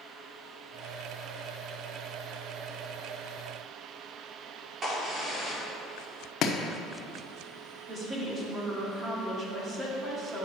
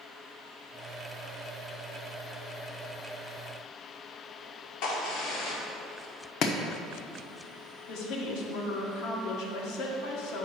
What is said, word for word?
This hideous murder accomplished by set myself